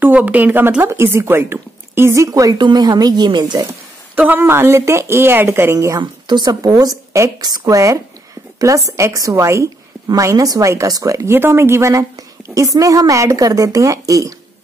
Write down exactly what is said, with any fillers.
To obtained का मतलब is equal to, is equal to में हमें ये मिल जाए तो हम मान लेते हैं ए ऐड करेंगे हम। तो suppose x square plus x Y minus Y का स्क्वायर, ये तो हमें गिवन है, इसमें हम ऐड कर देते हैं ए।